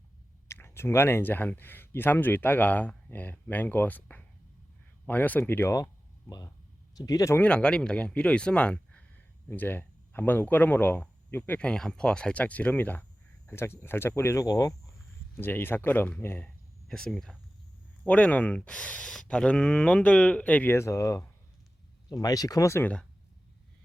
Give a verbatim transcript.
중간에 이제 한 이, 삼 주 있다가 예, 맹고 완효성 비료 뭐 비료 종류는 안 가립니다. 그냥 비료 있으면 이제 한번 웃거름으로 육백 평에 한 포 살짝 지릅니다. 살짝 살짝 뿌려주고 이제 이삭거름 예, 했습니다. 올해는 다른 논들에 비해서 좀 많이 시커멓습니다.